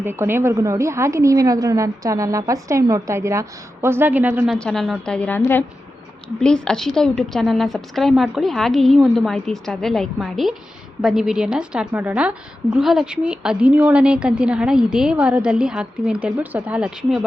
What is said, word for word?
ಕೊನೆವರೆಗೂ ನೋಡಿ. ಹಾಗೆ ನೀವೇನಾದರೂ ನನ್ನ ಚಾನಲ್ನ ಫಸ್ಟ್ ಟೈಮ್ ನೋಡ್ತಾ ಇದ್ದೀರಾ, ಹೊಸದಾಗಿ ಏನಾದರೂ ನನ್ನ ಚಾನಲ್ ನೋಡ್ತಾ ಇದ್ದೀರಾ ಅಂದರೆ ಪ್ಲೀಸ್ ಅರ್ಷಿತಾ ಯೂಟ್ಯೂಬ್ ಚಾನಲ್ನ ಸಬ್ಸ್ಕ್ರೈಬ್ ಮಾಡ್ಕೊಳ್ಳಿ. ಹಾಗೆ ಈ ಒಂದು ಮಾಹಿತಿ ಇಷ್ಟ ಆದರೆ ಲೈಕ್ ಮಾಡಿ. ಬನ್ನಿ ವಿಡಿಯೋನ ಸ್ಟಾರ್ಟ್ ಮಾಡೋಣ. ಗೃಹಲಕ್ಷ್ಮಿ ಹದಿನೇಳನೇ ಕಂತಿನ ಹಣ ಇದೇ ವಾರದಲ್ಲಿ ಹಾಕ್ತೀವಿ ಅಂತ ಹೇಳ್ಬಿಟ್ಟು ಸ್ವತಃ ಲಕ್ಷ್ಮಿ